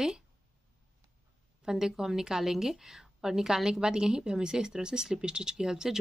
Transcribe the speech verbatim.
फंदे को हम निकालेंगे और निकालने के बाद यहीं पे हम इसे इस तरह से स्लिप स्टिच की हेल्प से